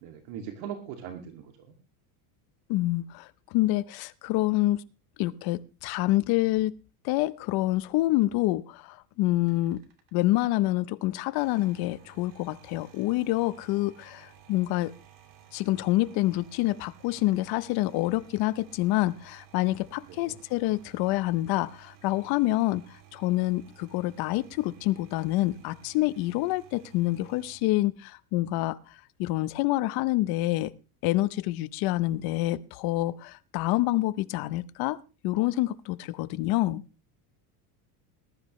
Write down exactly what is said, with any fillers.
네네. 근데 이제 켜 놓고 잠이 드는 거죠. 음. 근데 그런 이렇게 잠들 때 그런 소음도 음 웬만하면은 쪼끔 차단하는 게 좋을 것 같아요. 오히려 그 뭔가 지금 정립된 루틴을 바꾸시는 게 사실은 어렵긴 하겠지만 만약에 '팟캐스트를 들어야 한다.'라고 하면 저는 그거를 나이트 루틴보다는 아침에 일어날 때 듣는 게 훨씬 뭔가 이런 생활을 하는 데 에너지를 유지하는 데 더 나은 방법이지 않을까 요런 생각도 들거든요.